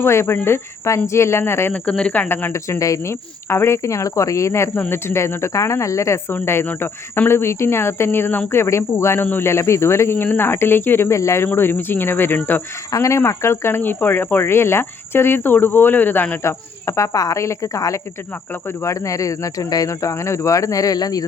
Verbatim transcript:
പോയ പണ്ട് പഞ്ചിയെല്ലാം നിറയെ നിൽക്കുന്നൊരു കണ്ടം കണ്ടിട്ടുണ്ടായിരുന്നു. അവിടെയൊക്കെ ഞങ്ങൾ കുറേ നേരം നിന്നിട്ടുണ്ടായിരുന്നു കേട്ടോ. കാണാൻ നല്ല രസമുണ്ടായിരുന്നു കേട്ടോ. നമ്മൾ വീട്ടിനകത്ത് തന്നെ ഇരുന്ന് നമുക്ക് എവിടെയും പോകാനൊന്നുമില്ലല്ലോ. അപ്പോൾ ഇതുപോലെ ഇങ്ങനെ നാട്ടിലേക്ക് വരുമ്പോൾ എല്ലാവരും കൂടെ ഒരുമിച്ച് ഇങ്ങനെ വരും കേട്ടോ. അങ്ങനെ മക്കൾക്കാണെങ്കിൽ ഈ പുഴ പുഴയല്ല ചെറിയൊരു തോട് പോലെ ഒരു ഇതാണ് കേട്ടോ. അപ്പോൾ ആ പാറയിലൊക്കെ കാലൊക്കെ ഇട്ടിട്ട് മക്കളൊക്കെ ഒരുപാട് നേരം ഇരുന്നിട്ടുണ്ടായിരുന്നു കേട്ടോ. അങ്ങനെ ഒരുപാട് നേരം എല്ലാം